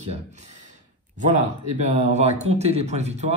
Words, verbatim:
Voilà, et bien, on va compter les points de victoire.